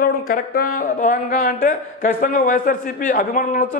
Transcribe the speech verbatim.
correct రాంగా అంటే ఖచ్చితంగా వైఎస్ఆర్సీపీ అభిమానులు అనొచ్చు,